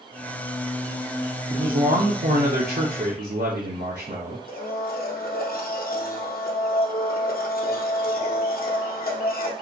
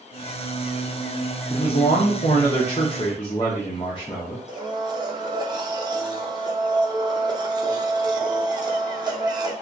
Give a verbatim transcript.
It was long before another church rate was levied in Marshmallow.